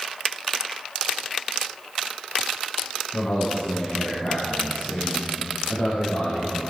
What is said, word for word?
Non vado a sapere magari, quindi ad avere